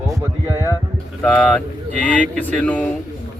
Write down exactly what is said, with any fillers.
ਬਹੁਤ ਵਧੀਆ ਆ। ਤਾਂ ਜੇ ਕਿਸੇ ਨੂੰ